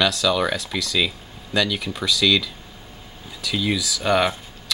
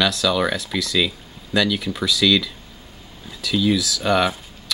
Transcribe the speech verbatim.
S L or S P C. Then you can proceed to use uh,